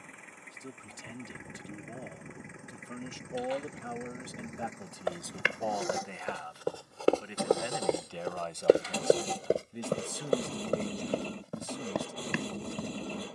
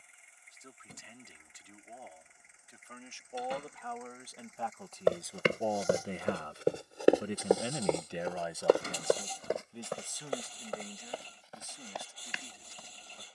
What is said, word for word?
still pretending to do all, to furnish all the powers and faculties with all that they have. But if an enemy dare rise up against them, it is the soonest danger, the soonest